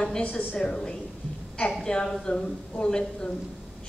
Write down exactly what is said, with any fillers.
Not necessarily act out of them or let them